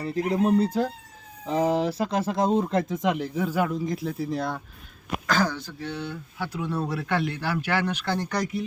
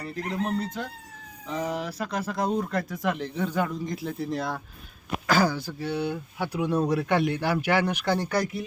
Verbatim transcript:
आणि तिकडे मम्मीचं सकाळ सकाळ उरकायचं चाललंय. घर झाडून घेतलं तिने, सगळं हातरून वगैरे काढले. आमच्या अनुष्काने काय केली,